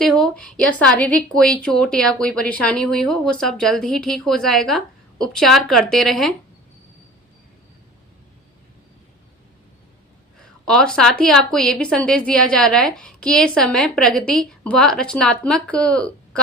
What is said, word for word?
सकते हो, या शारीरिक कोई चोट या कोई परेशानी हुई हो वो सब जल्द ही ठीक हो जाएगा। उपचार करते रहें और साथ ही आपको ये भी संदेश दिया जा रहा है कि ये समय प्रगति व रचनात्मक